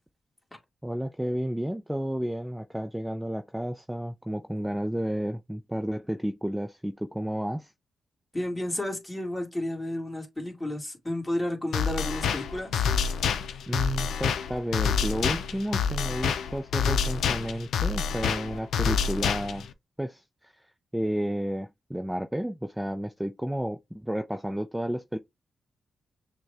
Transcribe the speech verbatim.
Hola Kevin, bien, todo bien. Acá llegando a la casa, como con ganas de ver un par de películas. ¿Y tú cómo vas? Bien, bien, sabes que yo igual quería ver unas películas. ¿Me podría recomendar algunas películas? Mm, pues a ver, lo último que me he visto así recientemente fue una película, pues, eh, de Marvel. O sea, me estoy como repasando todas las películas